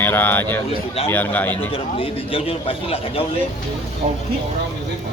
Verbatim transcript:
Merah aja biar nggak ini.